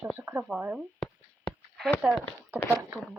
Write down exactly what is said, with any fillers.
То закриваємо. Давайте тепер тут